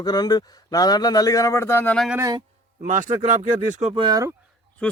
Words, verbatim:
ఒక రెండు నా దాంట్లో నల్లి కనబడతా అనగానే మాస్టర్ క్రాప్ కేర్ తీసుకోపోయారు.